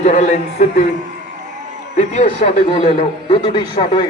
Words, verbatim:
lane city দ্বিতীয় শটে গোল এলো, দু দুটি শট হয়ে